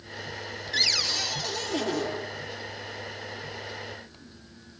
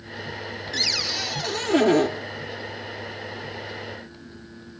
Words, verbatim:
(no speech)